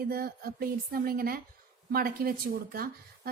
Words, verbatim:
ഇത് പ്ലേറ്റ്സ് നമ്മളിങ്ങനെ മടക്കി വെച്ച് കൊടുക്കുക.